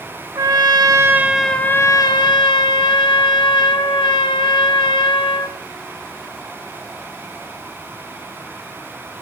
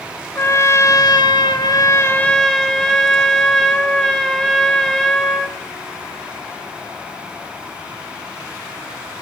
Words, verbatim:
(no speech)